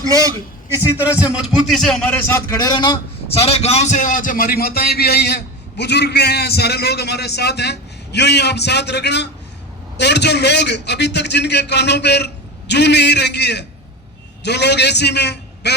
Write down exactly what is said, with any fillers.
लोग इसी तरह से मजबूती से हमारे साथ खड़े रहना। सारे गांव से आज हमारी माताएं भी आई हैं, बुजुर्ग भी हैं, सारे लोग हमारे साथ हैं, यूं ही आप साथ रखना। और जो लोग अभी तक जिनके कानों पर जूं नहीं रेंगी है, जो लोग एसी में